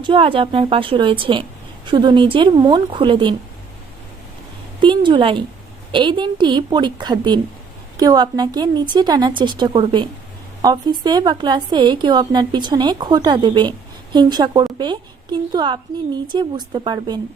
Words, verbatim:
আজ আপনার পাশে রয়েছে, শুধু নিজের মন খুলে দিন। তিন জুলাই, এই দিনটি পরীক্ষার দিন। কেউ আপনাকে নিচে টানার চেষ্টা করবে, অফিসে বা ক্লাসে কেউ আপনার পিছনে খোঁটা দেবে, হিংসা করবে, কিন্তু আপনি নিজে বুঝতে পারবেন